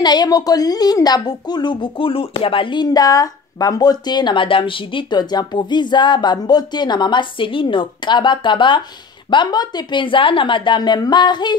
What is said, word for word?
Na ye moko Linda Bukulu Bukulu ya balinda bambote na Madame Judith Diampovisa, bambote na Mama Céline Kaba Kaba, bambote penza na Madame Marie